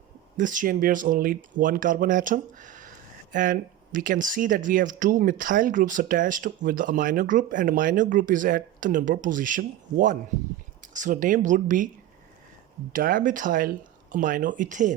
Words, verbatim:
This chain bears only one carbon atom, and we can see that we have two methyl groups attached with the amino group, and amino group is at the number position one. So the name would be dimethyl aminoethane.